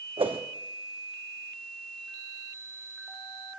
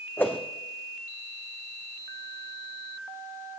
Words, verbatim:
(no speech)